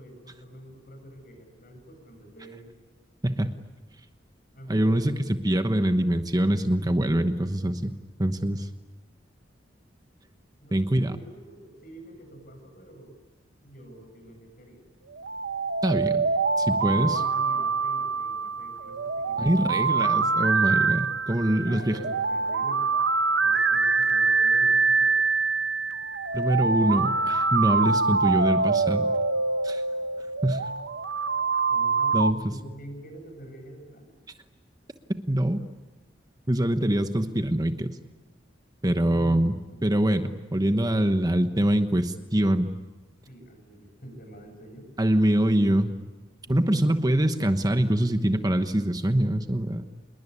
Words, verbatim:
Hay unos que se pierden en dimensiones y nunca vuelven y cosas así. Entonces, ten cuidado. Sí dicen que eso pasa, pero yo, yo lo intentaría. Está bien, si puedes. Hay reglas, oh my god, como los viejos. Número uno, no hables con tu yo del pasado. No, pues. No, me salen teorías conspiranoicas. Pero, pero bueno, volviendo al, al tema en cuestión, al meollo. Una persona puede descansar incluso si tiene parálisis de sueño, eso, ¿verdad?